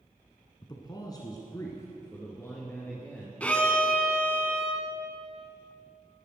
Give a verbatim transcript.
The pause was brief, for the blind man again